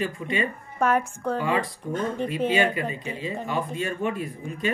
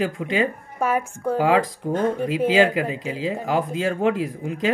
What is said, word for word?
फुटे पार्ट्स को पार्ट्स को रिपेयर करने के लिए ऑफ देयर बॉडीज, उनके